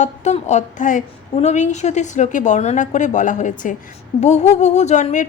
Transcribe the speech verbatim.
সপ্তম অধ্যায় ঊনবিংশতি শ্লোকে বর্ণনা করে বলা হয়েছে। বহু বহু জন্মের